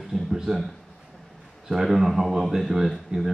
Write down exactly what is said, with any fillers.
fifteen percent. So I don't know how well they do it either.